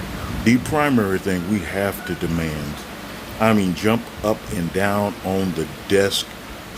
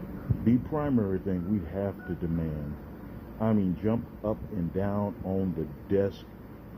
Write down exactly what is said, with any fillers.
The primary thing we have to demand, I mean, jump up and down on the desk